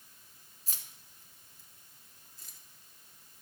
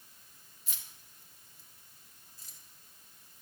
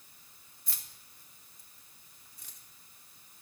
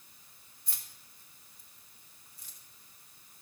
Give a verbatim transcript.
(no speech)